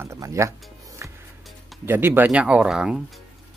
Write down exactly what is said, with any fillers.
teman-teman ya. Jadi banyak orang